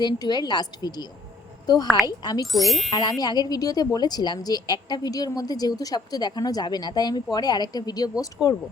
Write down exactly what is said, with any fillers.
Season two এর last video. তো high, আমি কোয়েল। আর আমি আগের ভিডিওতে বলেছিলাম যে একটা ভিডিওর মধ্যে যেহেতু সব কিছু দেখানো যাবে না, তাই আমি পরে আরেকটা ভিডিও পোস্ট করব।